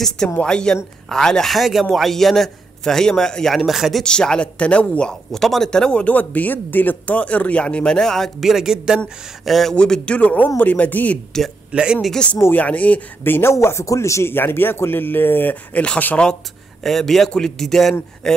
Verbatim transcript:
سيستم معين على حاجة معينة، فهي ما يعني ما خدتش على التنوع. وطبعا التنوع دوت بيدي للطائر يعني مناعة كبيرة جدا آه وبيديله عمر مديد، لان جسمه يعني ايه بينوع في كل شيء، يعني بياكل الحشرات، آه بياكل الديدان، آه